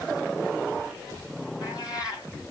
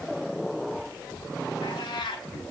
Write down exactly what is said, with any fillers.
(no speech)